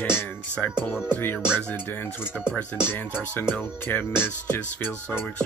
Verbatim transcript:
I pull up to your residence with the president's arsenal chemist, just feels so extreme.